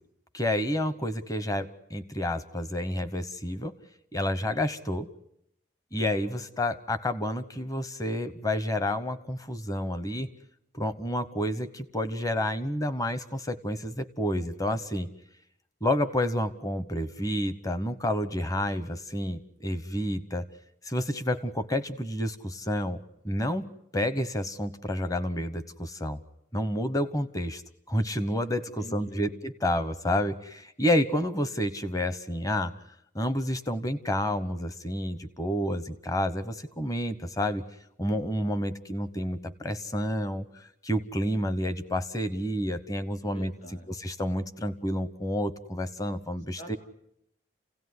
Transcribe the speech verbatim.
Que aí é uma coisa que já, entre aspas, é irreversível, e ela já gastou, e aí você está acabando que você vai gerar uma confusão ali, pra uma coisa que pode gerar ainda mais consequências depois. Então, assim, logo após uma compra, evita, num calor de raiva, assim, evita. Se você tiver com qualquer tipo de discussão, não pega esse assunto para jogar no meio da discussão. Não muda o contexto. Continua da discussão do jeito que estava, sabe? E aí, quando você tiver assim, ah, ambos estão bem calmos, assim, de boas em casa, aí você comenta, sabe? Um, mo- um momento que não tem muita pressão, que o clima ali é de parceria, tem alguns momentos em que Verdade. vocês estão muito tranquilos um com o outro, conversando, falando besteira.